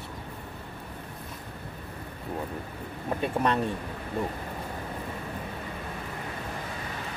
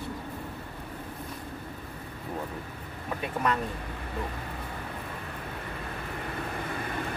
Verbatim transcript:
Waduh, mati kemangi, loh.